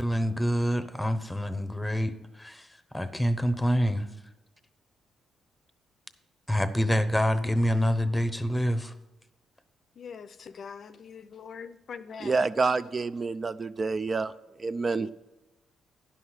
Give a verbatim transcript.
Feeling good. I'm feeling great. I can't complain. Happy that God gave me another day to live. Yes, to God be the glory for that. Yeah, God gave me another day. Yeah, amen.